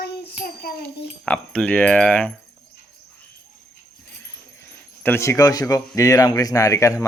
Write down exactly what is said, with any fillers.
आपल्या त्याला शिकव शिकव जय जय रामकृष्ण हरी कर.